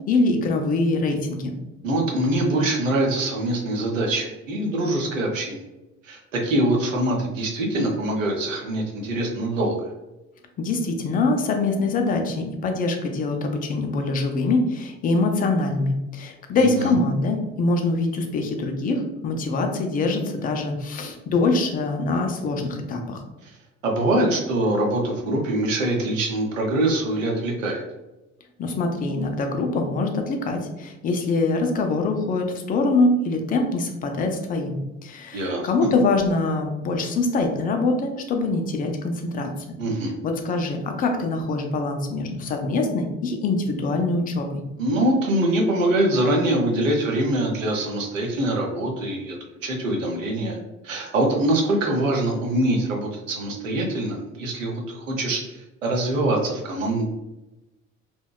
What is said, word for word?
или игровые рейтинги. Ну вот мне больше нравятся совместные задачи и дружеское общение. Такие вот форматы действительно помогают сохранять интерес надолго. Действительно, совместные задачи и поддержка делают обучение более живыми и эмоциональными. Когда есть Мгм. команда и можно увидеть успехи других, мотивация держится даже дольше на сложных этапах. А бывает, что работа в группе мешает личному прогрессу или отвлекает? Но смотри, иногда группа может отвлекать, если разговоры уходят в сторону или темп не совпадает с твоим. Ясно. Кому-то важно больше самостоятельной работы, чтобы не терять концентрацию. Мгм. Вот скажи, а как ты находишь баланс между совместной и индивидуальной учебой? Ну, вот мне помогает заранее выделять время для самостоятельной работы и отключать уведомления. А вот насколько важно уметь работать самостоятельно, если вот хочешь развиваться в команде?